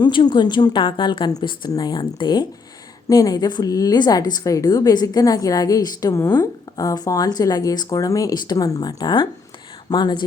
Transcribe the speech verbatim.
కొంచెం కొంచెం టాకాలు కనిపిస్తున్నాయి అంతే. నేనైతే ఫుల్లీ సాటిస్ఫైడ్. బేసిక్గా నాకు ఇలాగే ఇష్టము, ఫాల్స్ ఇలాగ వేసుకోవడమే ఇష్టం అనమాట. మన